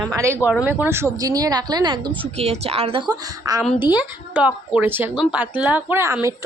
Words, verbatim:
আর এই গরমে কোনো সবজি নিয়ে রাখলে না একদম শুকিয়ে যাচ্ছে। আর দেখো আম দিয়ে টক করেছি, একদম পাতলা করে আমের